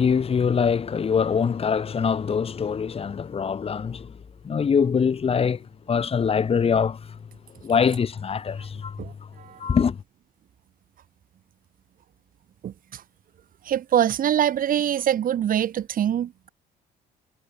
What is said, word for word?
gives you like your own collection of those stories and the problems. You know, you built like personal library of why this matters. A personal library is a good way to think